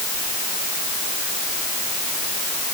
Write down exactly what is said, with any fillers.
(no speech)